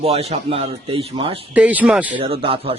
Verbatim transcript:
বয়স আপনার তেইশ মাস তেইশ মাস এটারও দাঁত হওয়ার